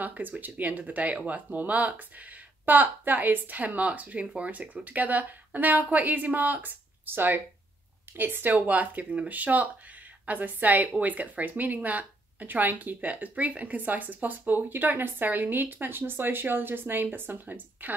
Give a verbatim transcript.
markers, which at the end of the day are worth more marks. But that is ten marks between four and six altogether, and they are quite easy marks, so it's still worth giving them a shot. As I say, always get the phrase meaning that, and try and keep it as brief and concise as possible. You don't necessarily need to mention a sociologist's name, but sometimes it can